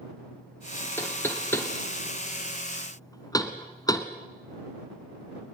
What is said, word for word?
(no speech)